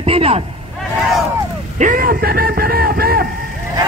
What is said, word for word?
Tidak. Hidup T B P D O P.